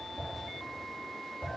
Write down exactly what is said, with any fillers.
(no speech)